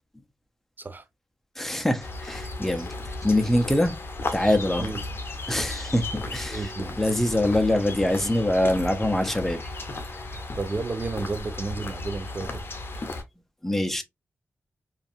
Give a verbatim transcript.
صح. جامد. من اتنين كده. تعادل اهو. مم. مم. لذيذة والله اللعبة دي، عايزين نبقى نلعبها مع الشباب. طب يلا بينا نظبط وننزل نعملهم شوية كده. ماشي.